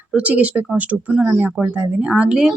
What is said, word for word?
ರುಚಿಗೆ ಎಷ್ಟು ಬೇಕೋ ಅಷ್ಟು ಉಪ್ಪನ್ನು ನಾನು ಹಾಕೊಳ್ತಾ ಇದ್ದೀನಿ. ಆಗಲೇ